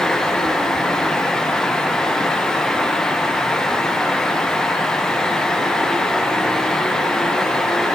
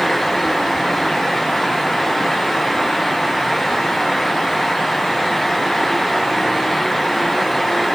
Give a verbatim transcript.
(no speech)